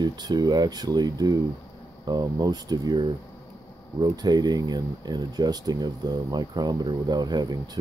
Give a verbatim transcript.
to actually do uh, most of your rotating and, and adjusting of the micrometer without having to